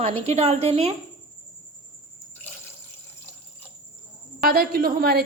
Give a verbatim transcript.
पानी के डाल देने हैं। आधा किलो हमारे